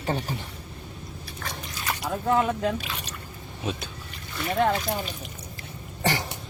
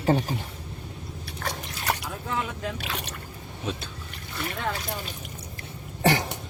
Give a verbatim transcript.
কেন কেন আরেকটা হলুদ দেন বুঝছো এবারে আরেকটা হলুদ দেন